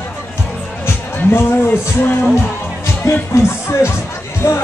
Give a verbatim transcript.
Mile swam fifty-six.